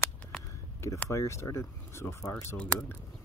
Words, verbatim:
get a fire started. So far, so good.